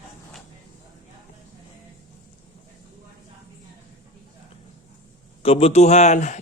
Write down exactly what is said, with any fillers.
Kebutuhan